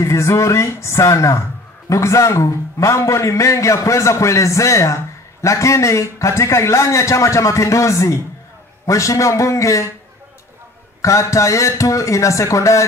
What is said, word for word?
vizuri sana. Ndugu zangu, mambo ni mengi ya kuweza kuelezea, lakini katika ilani ya Chama cha Mapinduzi, Mheshimiwa mbunge, kata yetu ina sekondari